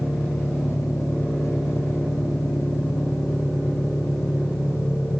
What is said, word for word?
(no speech)